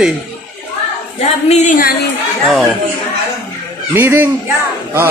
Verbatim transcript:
They have meeting, honey. Oh. Meeting? Yeah. Oh.